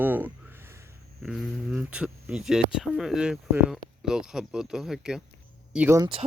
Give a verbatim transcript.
어, 음, 저 이제 참외를 보러 가보도록 할게요. 이건 참